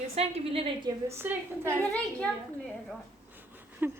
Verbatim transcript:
Sanki bilerek yapıyor. Sürekli ters giyiyor. Bilerek yapmıyorum.